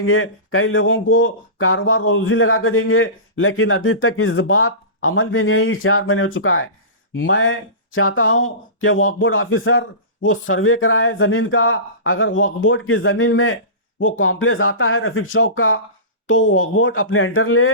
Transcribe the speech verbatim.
कई लोगों को कारोबार रोजी लगा कर देंगे, लेकिन अभी तक इस बात अमल में नहीं, चार महीने हो चुका है। मैं चाहता हूं कि वक्फ बोर्ड ऑफिसर वो सर्वे कराए जमीन का। अगर वक्फ बोर्ड की जमीन में वो कॉम्प्लेक्स आता है रफीक चौक का, तो वक्फ बोर्ड अपने अंडर ले